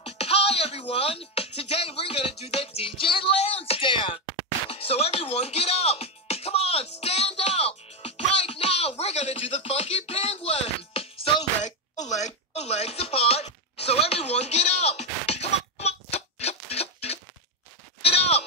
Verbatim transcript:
Hi, everyone. Today we're going to do the D J Lance dance. So everyone get up. Come on, stand up. Right now, we're going to do the funky penguin. So leg, leg, legs apart. So everyone get up. Come on, come on, come, come, come, get up.